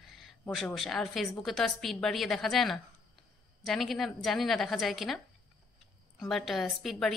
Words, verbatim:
বসে বসে। আর ফেসবুকে তো আর স্পিড বাড়িয়ে দেখা যায় না, জানি কিনা জানি না দেখা যায় কিনা, বাট স্পিড বাড়িয়ে